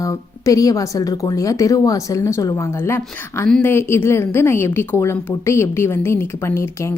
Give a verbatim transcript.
பெரிய வாசல் இருக்கும் இல்லையா, தெருவாசல்னு சொல்லுவாங்கள்ல, அந்த இதிலேருந்து நான் எப்படி கோலம் போட்டு எப்படி வந்து இன்றைக்கி பண்ணியிருக்கேங்க.